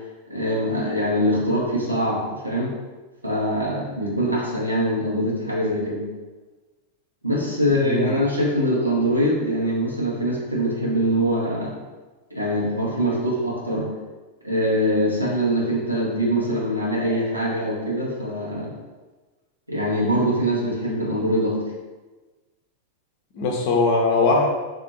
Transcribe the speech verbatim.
آه، يعني الاختراق فيه صعب، فاهم؟ فبيكون احسن يعني من الاندرويد في حاجه زي كده. بس آه، يعني انا شايف ان الاندرويد يعني مثلا في ناس كتير بتحب ان هو يعني الحوار فيه مفتوح اكتر. آه، سهل انك انت تجيب مثلا من عليه اي حاجه وكده. ف يعني برضه في ناس بتحب الاندرويد اكتر. بس هو هو